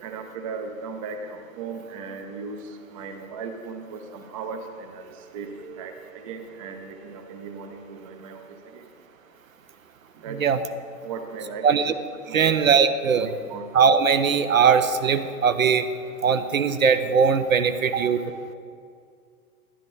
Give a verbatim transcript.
and after that I will come back home and use my mobile phone for some hours, and I'll sleep back again and waking up in the morning to join my office again. That's Yeah. what my So life is another question like uh, going on. how many hours slipped away on things that won't benefit you